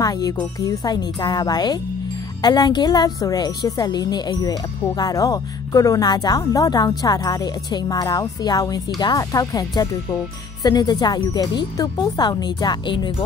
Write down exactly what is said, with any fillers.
မရေးကိုဂရုစိုက်နေကြရပါတယ်။ Alan Caleb ဆိုတဲ့၈၄နှစ်အရွယ်အဖိုးကတော့ကိုရိုနာကြောင့်လော့ဒေါင်းချထားတဲ့အချိန်မှာတောင်ဆရာဝန်စီကထောက်ခံချက်တွေကိုစနစ်တကျယူခဲ့ပြီးသူပို့ဆောင်နေကြအိမ်တွေကို